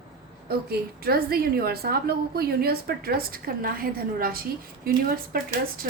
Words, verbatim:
Okay, trust the universe. आप लोगों को यूनिवर्स पर ट्रस्ट करना है धनु राशि। यूनिवर्स पर ट्रस्ट